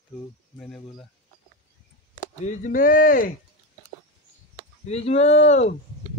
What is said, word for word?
तो मैंने बोला रिज्मो रिज्मो